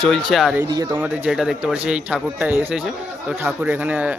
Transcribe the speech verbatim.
চলছে। আর এইদিকে তোমাদের যেটা দেখতে পাচ্ছি এই ঠাকুরটা এসেছে, তো ঠাকুর এখানে